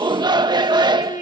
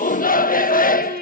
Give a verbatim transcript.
(no speech)